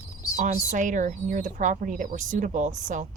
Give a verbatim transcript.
on site or near the property that were suitable. So